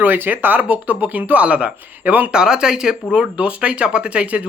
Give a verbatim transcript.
রয়েছে তার বক্তব্য কিন্তু আলাদা এবং তারা চাইছে পুরো দোষটাই চাপাতে চাইছে